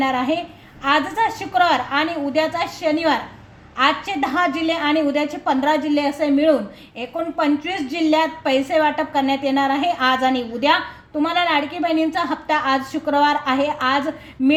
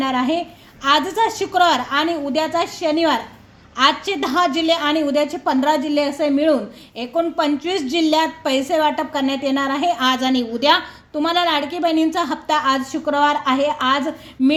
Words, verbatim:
आहे आजचा शुक्रवार आणि उद्याचा शनिवार, आजचे दहा जिल्हे आणि उद्याचे पंधरा जिल्हे असे मिळून एकूण पंचवीस जिल्ह्यात पैसे वाटप करण्यात येणार आहे आज आणि उद्या। तुम्हाला लाडकी बहिणींचा हप्ता आज शुक्रवार आहे, आज